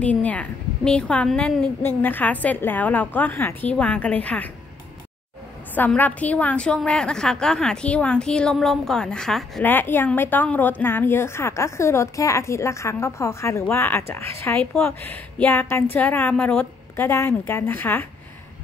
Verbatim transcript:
ดินเนี่ยมีความแน่นนิดนึงนะคะเสร็จแล้วเราก็หาที่วางกันเลยค่ะสำหรับที่วางช่วงแรกนะคะก็หาที่วางที่ร่มๆก่อนนะคะและยังไม่ต้องรดน้ำเยอะค่ะก็คือรดแค่อาทิตย์ละครั้งก็พอค่ะหรือว่าอาจจะใช้พวกยากันเชื้อรามารดก็ได้เหมือนกันนะคะ